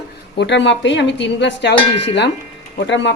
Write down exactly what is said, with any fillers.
ওটার মাপেই আমি তিন গ্লাস চাল দিয়েছিলাম, ওটার মাপ